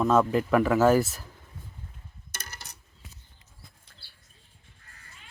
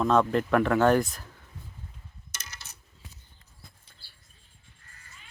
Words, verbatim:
ஒன்றா அப்டேட் பண்ணுறேன் காய்ஸ்.